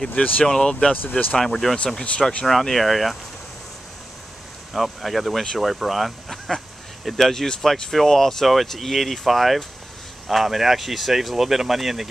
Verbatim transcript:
Just showing a little dusted this time. We're doing some construction around the area. Oh, I got the windshield wiper on. It does use flex fuel also. It's E eighty-five. Um, it actually saves a little bit of money in the